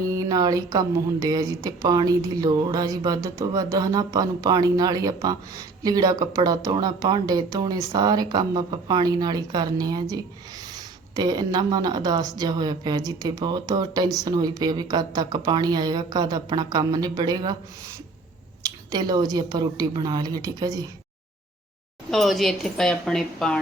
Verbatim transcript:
ਨਾਲ ਹੀ ਕੰਮ ਹੁੰਦੇ ਆ ਜੀ ਤੇ ਪਾਣੀ ਦੀ ਲੋੜ ਆ ਜੀ ਵੱਧ ਤੋਂ ਵੱਧ ਹਨਾ। ਆਪਾਂ ਨੂੰ ਪਾਣੀ ਨਾਲ ਹੀ ਆਪਾਂ ਲੀੜਾ ਕੱਪੜਾ ਧੋਣਾ, ਭਾਂਡੇ ਧੋਣੇ, ਸਾਰੇ ਕੰਮ ਆਪਾਂ ਪਾਣੀ ਨਾਲ ਹੀ ਕਰਨੇ ਆ ਜੀ। ਤੇ ਇੰਨਾ ਮਨ ਉਦਾਸ ਜਿਹਾ ਹੋਇਆ ਪਿਆ ਜੀ ਤੇ ਬਹੁਤ ਟੈਨਸ਼ਨ ਹੋਈ ਪਈ ਵੀ ਕਦ ਤੱਕ ਪਾਣੀ ਆਏਗਾ, ਕਦ ਆਪਣਾ ਕੰਮ ਨਿਬੜੇਗਾ। ਤੇ ਲਓ ਜੀ ਆਪਾਂ ਰੋਟੀ ਬਣਾ ਲਈਏ, ਠੀਕ ਹੈ ਜੀ। ਲਓ ਜੀ ਇੱਥੇ ਪਏ ਆਪਣੇ ਪਾਣੀ